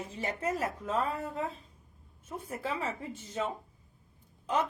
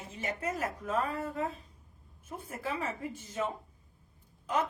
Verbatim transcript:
Il appelle la couleur, je trouve que c'est comme un peu Dijon. Hop,